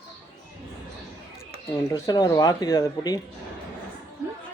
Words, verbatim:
ட்ரெஸ்ஸில் ஒரு வாத்துக்குது, அதை பிடி.